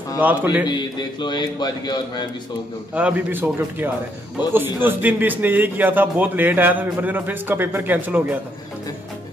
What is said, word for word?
हाँ, रात को ले देख लो एक बज गया और मैं अभी सो के उठा अभी भी सो के उठ के आ रहे हैं। उस, उस दिन भी इसने यही किया था, बहुत लेट आया था पेपर देने, फिर इसका पेपर कैंसिल हो गया था।